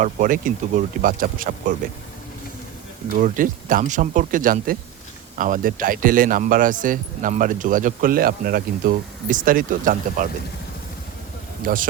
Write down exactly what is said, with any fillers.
হওয়ার পরে কিন্তু গরুটি বাচ্চা প্রসব করবে। গরুটির দাম সম্পর্কে জানতে আমাদের টাইটেলে নাম্বার আছে, নাম্বারে যোগাযোগ করলে আপনারা কিন্তু বিস্তারিত জানতে পারবেন। দর্শক